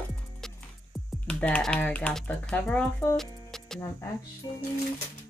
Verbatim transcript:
that I got the cover off of, and I'm actually